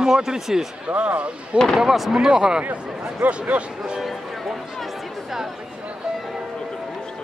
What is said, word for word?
Смотритесь? Да. Ох, да вас много. Леш, Леш, Леш.